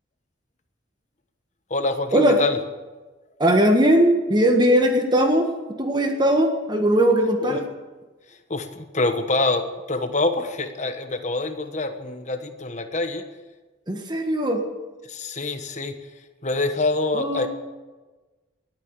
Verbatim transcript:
Hola Joaquín, ¿qué Hola, tal? acá bien, bien, bien, aquí estamos. ¿Tú cómo has estado? ¿Algo nuevo que Uf, contar? uf, preocupado, preocupado porque eh, me acabo de encontrar un gatito en la calle. ¿En serio? Sí, sí, lo he dejado ahí Oh,